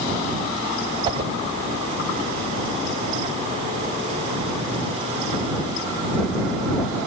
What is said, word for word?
(no speech)